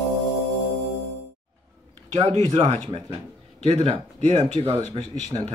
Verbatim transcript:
Gəldik icra hakimiyyətinə. Gedirəm. Deyirəm ki, qardaş, işlə